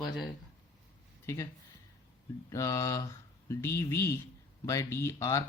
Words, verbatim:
आ जाएगा, ठीक है। D we by D R